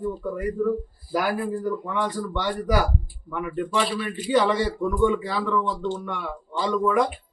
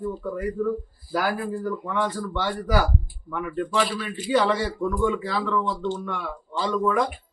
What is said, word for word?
ప్రతి ఒక్క రైతులు ధాన్యం గింజలు కొనాల్సిన బాధ్యత మన డిపార్ట్మెంట్కి, అలాగే కొనుగోలు కేంద్రం వద్ద ఉన్న వాళ్ళు కూడా